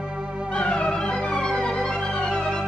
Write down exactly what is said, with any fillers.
(no speech)